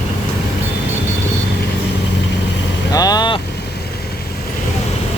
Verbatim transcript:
Ah.